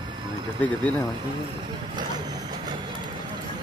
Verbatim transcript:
Gede-gede lah mas.